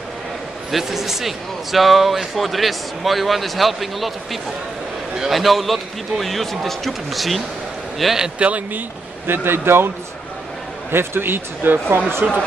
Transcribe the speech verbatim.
This is the thing. So, and for this, marijuana is helping a lot of people. I know a lot of people are using this stupid machine, yeah, and telling me that they don't have to eat the pharmaceutical